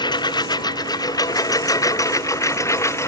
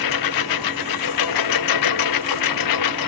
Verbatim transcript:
(no speech)